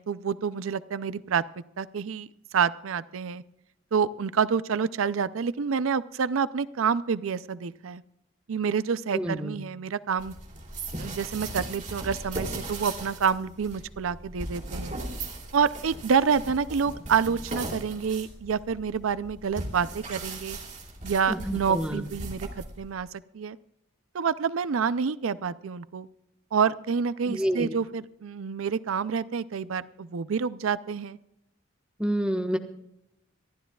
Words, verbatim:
तो वो तो मुझे लगता है मेरी प्राथमिकता के ही साथ में आते हैं, तो उनका तो चलो चल जाता है, लेकिन मैंने अक्सर ना अपने काम पे भी ऐसा देखा है, कि मेरे जो हुँ, सहकर्मी हैं, हुँ। मेरा काम अ, जैसे मैं कर लेती हूँ अगर समय से, तो वो अपना काम भी मुझको लाके दे देते हैं। और एक डर रहता है ना कि लोग आलोचना करेंगे या फिर मेरे बारे में गलत बातें करेंगे या नौकरी बिल्कुल। भी मेरे खतरे में आ सकती है। तो मतलब मैं ना नहीं कह पाती हूँ उनको और कहीं न कहीं इससे जो जी। फिर उम, मेरे काम रहते हैं कई बार वो भी रुक जाते हैं। हुँ, मैं